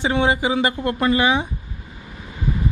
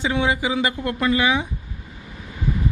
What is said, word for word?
चिरमुऱ्या करून दाखव पप्पांना.